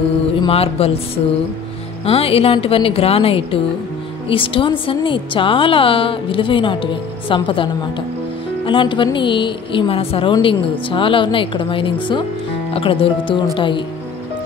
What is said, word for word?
Marbles, ఇలాంటివన్నీ granite, ఈ stones అన్నీ చాలా విలువైనటివి సంపద అన్నమాట. అలాంటివన్నీ ఈ మన సరౌండింగ్ చాలా ఉన్నాయి. ఇక్కడ మైనింగ్స్ అక్కడ దొరుకుతూ ఉంటాయి.